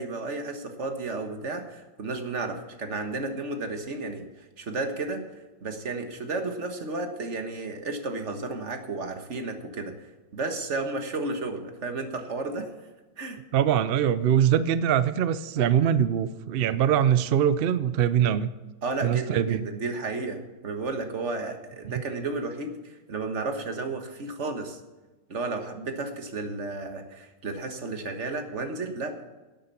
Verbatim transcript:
يبقى اي حصه فاضيه او بتاع كناش بنعرف. كان عندنا اتنين مدرسين يعني شداد كده، بس يعني شداد وفي نفس الوقت يعني قشطه بيهزروا معاك وعارفينك وكده، بس هما الشغل شغل، فاهم انت الحوار ده. طبعا ايوه، بيبقوا شداد جدا على فكره، بس عموما بيبقوا في- يعني بره عن الشغل وكده بيبقوا طيبين قوي. اه لا ناس جدا جدا، طيبين. دي الحقيقه. انا بقول لك هو ده كان اليوم الوحيد اللي ما بنعرفش ازوغ فيه خالص، اللي هو لو حبيت افكس لل للحصه اللي شغاله وانزل، لا،